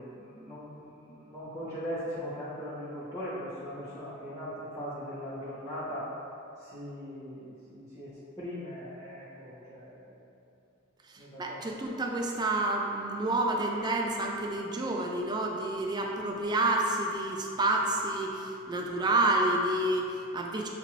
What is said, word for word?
non, non concedessimo che anche l'agricoltore, che è una persona che in altre fasi della giornata si, si, si esprime, ecco, cioè, beh, c'è tutta questa nuova tendenza anche dei giovani, no? Di riappropriarsi di spazi naturali, di avvicinarsi